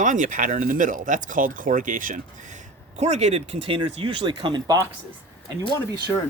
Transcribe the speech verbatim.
lasagna pattern in the middle. That's called corrugation. Corrugated containers usually come in boxes, and you want to be sure and